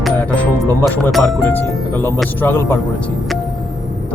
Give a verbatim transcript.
একটা লম্বা সময় পার করেছি, একটা লম্বা স্ট্রাগল পার করেছি।